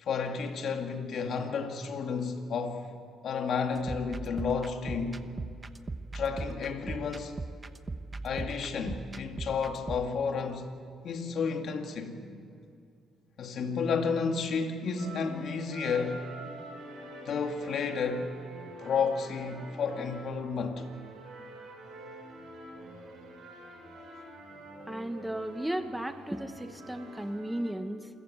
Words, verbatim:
For a teacher with a hundred students of or a manager with a large team, tracking everyone's addition in charts or forums is so intensive. A simple attendance sheet is an easier, though flated, proxy for enrollment. And uh, we are back to the system convenience.